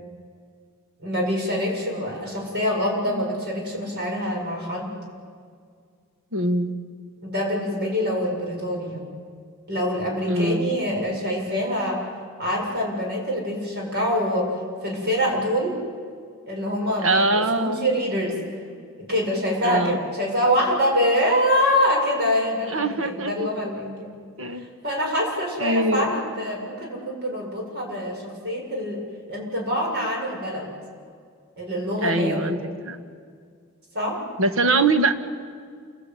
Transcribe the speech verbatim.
ما بيشاركش م شخصية غامضة ما بتشاركش مشاعرها مع حد. إمم. ده بالنسبة لي لو البريطاني. لو إمم. الأمريكاني شايفاها عارفة البنات اللي بيشجعوا في الفِرَق دول، اللي هُم بيبقوا اسمهم آه. cheerleaders كده شايفاها كده، آه. شايفاها واحدة ب كده هي ده الأمريكاني، ده اللغة الأمريكانية. فأنا حاسة شوية أيوه. فعلًا ب ممكن نكون بنربطها بشخصية ال انطباعنا عن البلد، اللي اللغة جاية أيوه عندِك منها. حق. صح؟ بس أنا عمري بقى